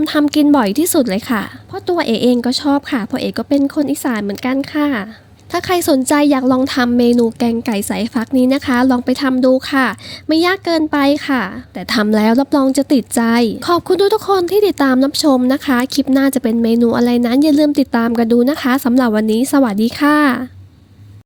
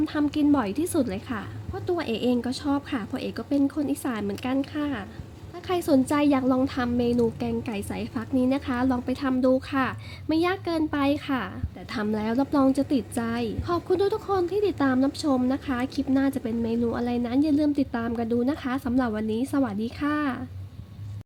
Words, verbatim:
ทำกินบ่อยที่สุดเลยค่ะเพราะตัวเอเองก็ชอบค่ะเพราะเอก็เป็นคนอีสานเหมือนกันค่ะถ้าใครสนใจอยากลองทำเมนูแกงไก่ใส่ฟักนี้นะคะลองไปทำดูค่ะไม่ยากเกินไปค่ะแต่ทำแล้วรับรองจะติดใจขอบคุณทุกคนที่ติดตามรับชมนะคะคลิปหน้าจะเป็นเมนูอะไรนั้นอย่าลืมติดตามกันดูนะคะสำหรับวันนี้สวัสดีค่ะ